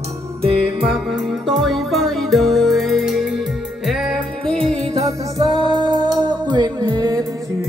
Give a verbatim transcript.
để mặc tôi với đời. Em đi thật xa quên hết chuyện